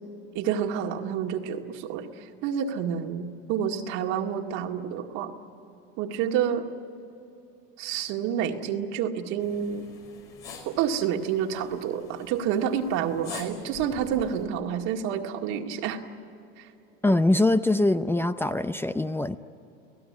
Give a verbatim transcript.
一个很好的老师，他们就觉得无所谓。但是可能如果是台湾或大陆的话，我觉得十美金就已经，二十美金就差不多了吧，就可能到一百五，还就算他真的很好，我还是会稍微考虑一下。嗯，你说就是你要找人学英文。